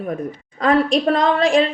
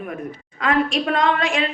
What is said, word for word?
வருது. அண்ட் இப்போ நார்மலாக எல்